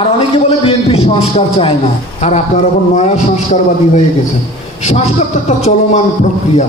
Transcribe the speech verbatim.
আর অনেকে বলে বিএনপি সংস্কার চায় না, আর আপনারা এখন নয়া সংস্কারবাদী হয়ে গেছেন। সংস্কার তো একটা চলমান প্রক্রিয়া।